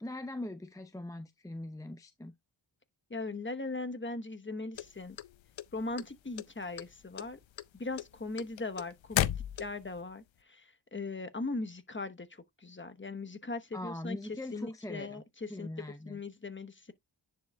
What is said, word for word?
lerden böyle birkaç romantik film izlemiştim. Ya La La Land'i bence izlemelisin. Romantik bir hikayesi var. Biraz komedi de var. Komiklikler de var. Ee, ama müzikal de çok güzel. Yani müzikal Aa, seviyorsan müzikali çok kesinlikle severim kesinlikle bu filmi filmlerde. izlemelisin.